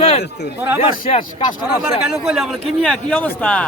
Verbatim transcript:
শেষ কাস্টমার কেন কইলে আমরা কি নিয়া কি অবস্থা